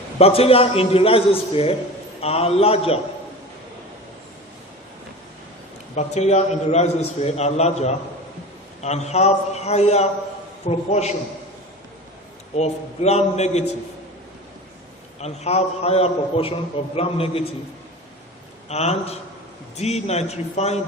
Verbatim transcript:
Bacteria in the rhizosphere are larger. Bacteria in the rhizosphere are larger and have higher proportion of gram-negative and have higher proportion of gram-negative and denitrifying